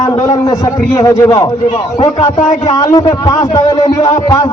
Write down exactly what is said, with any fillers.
आंदोलन में सक्रिय हो जाओ। को कहता है कि आलू पे पास दवा ले लियो, पास